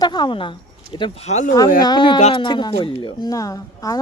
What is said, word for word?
একটা খাবো না, এটা ভালো এখনই গাছ থেকে পড়লো না।